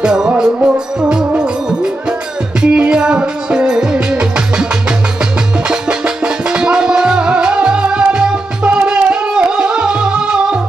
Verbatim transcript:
দেওয়ার মতো কি আছে